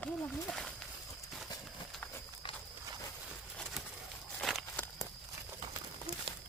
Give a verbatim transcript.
Ini lagi.